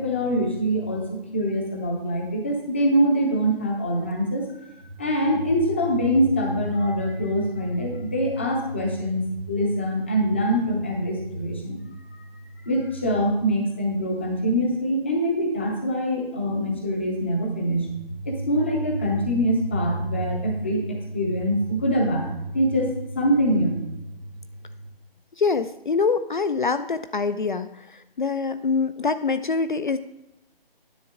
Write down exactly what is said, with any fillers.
People are usually also curious about life because they know they don't have all the answers. And instead of being stubborn or uh, close minded, they ask questions, listen, and learn from every situation, which uh, makes them grow continuously. And maybe that's why uh, maturity is never finished. It's more like a continuous path where every experience, good or bad, teaches something new. Yes, you know, I love that idea. The mm, that maturity is